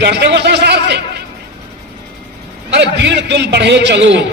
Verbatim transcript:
करते हो संसार से। अरे भीड़ तुम बढ़े चलो,